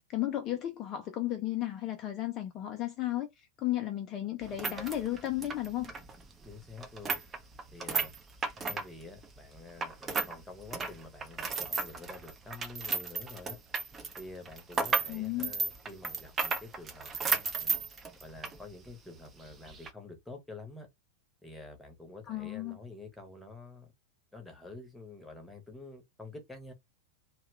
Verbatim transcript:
cái mức độ yêu thích của họ với công việc như thế nào, hay là thời gian rảnh của họ ra sao ấy. Công nhận là mình thấy những cái đấy đáng để lưu tâm đấy mà, đúng không? Chính xác luôn. Thì thay vì á, bạn còn trong cái quá trình mà bạn chọn được người ta được năm mươi người nữa rồi á, thì bạn cũng có thể Ừm. khi mà gặp những cái trường hợp gọi là có những cái trường hợp mà làm việc không được tốt cho lắm á, thì à, bạn cũng có Ờ. thể nói những cái câu nó nó đỡ gọi là mang tính công kích cá nhân.